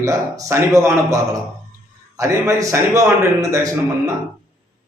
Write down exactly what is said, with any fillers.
சனி பகவானை பார்க்கலாம். அதே மாதிரி சனி பகவான் என்ன தரிசனம் பண்ணால்